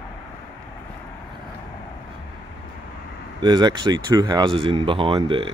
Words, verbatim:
There's actually two houses in behind there.